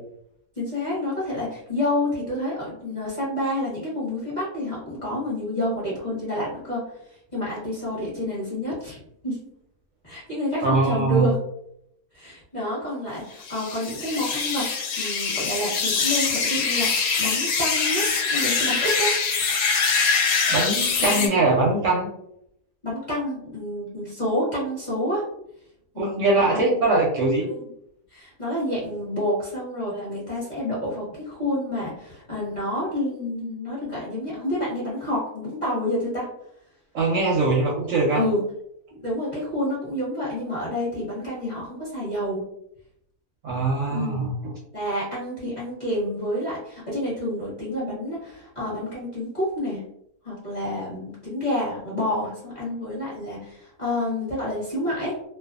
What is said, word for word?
Chính xác, nó có thể là dâu thì tôi thấy ở, ờ, Sapa là những cái vùng núi phía Bắc thì họ cũng có mà nhiều dâu còn đẹp hơn trên Đà Lạt nữa cơ. Nhưng mà atiso thì ở trên này là xinh nhất. Những người khác Ờ, không trồng được. Đó, còn lại còn có những cái món ăn vặt ừm, ở Đà Lạt thì cũng nên thử như là bánh căn nhá, những cái bánh ít á, bánh căn hay là bánh căn? bánh căn ừm, số căn số á. Ôi, nghe lạ thế, nó là kiểu gì? Nó là dạng bột xong rồi là người ta sẽ đổ vào cái khuôn mà à, nó nó được gọi là giống như không biết bạn nghe bánh khọt Vũng Tàu bây giờ chưa ta. Ờ, nghe rồi nhưng mà cũng chưa được ăn. Ừ, đúng rồi, cái khuôn nó cũng giống vậy nhưng mà ở đây thì bánh canh thì họ không có xài dầu. Ừ. À, Là ăn thì ăn kèm với lại ở trên này thường nổi tiếng là bánh ờ, bánh canh trứng cút nè, hoặc là trứng gà hoặc là bò, xong ăn với lại là ờ, người ta gọi là xíu mại ấy.